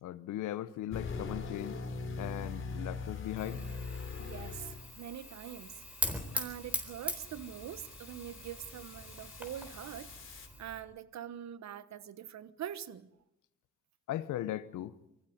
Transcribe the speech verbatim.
Uh, do you ever feel like someone changed and left us behind? Yes, many times. And it hurts the most when you give someone the whole heart and they come back as a different person. I felt that too.